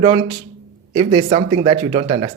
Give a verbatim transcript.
don't, if there's something that you don't understand,